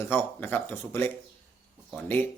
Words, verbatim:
เข้านะครับเจ้าซูเปอร์เล็กก่อนนี้